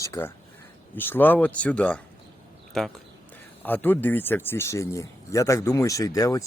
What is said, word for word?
йшла от сюди. Так. А тут, дивіться, в цій шині, я так думаю, що йде от